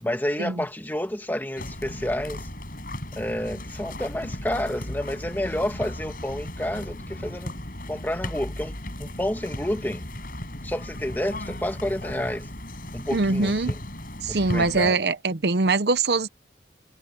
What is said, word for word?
Mas aí, Sim. a partir de outras farinhas especiais, é, que são até mais caras, né? Mas é melhor fazer o pão em casa do que fazer no, comprar na rua. Porque um, um pão sem glúten, só para você ter ideia, custa quase quarenta reais. Um pouquinho uhum. assim. Sim, mas é, é bem mais gostoso